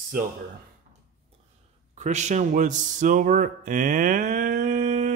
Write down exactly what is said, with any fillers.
silver. Christian Wood silver and